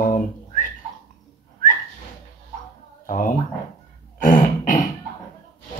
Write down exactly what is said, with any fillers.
Tóm. Tóm.